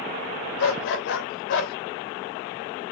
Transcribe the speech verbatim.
(no speech)